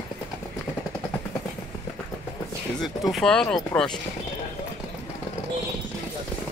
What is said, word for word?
Is it too far or approach?